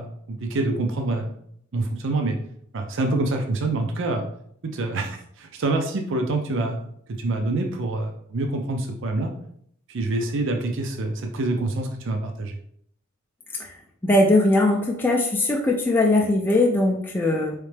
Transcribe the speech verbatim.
compliqué de comprendre, heu, mon fonctionnement, mais voilà, c'est un peu comme ça que je fonctionne. Mais en tout cas, écoute, heu, je te remercie pour le temps que tu m'as que tu m'as donné pour, heu, mieux comprendre ce problème-là. Puis je vais essayer d'appliquer ce cette prise de conscience que tu m'as partagée. Ben de rien. En tout cas, je suis sûre que tu vas y arriver, donc heu